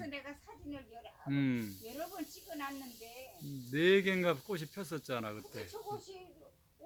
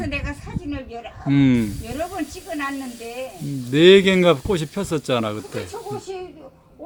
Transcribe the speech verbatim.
내가 사진을 여러, 음. 여러 번 찍어놨는데 네 개인가 꽃이 폈었잖아 그때. 저것이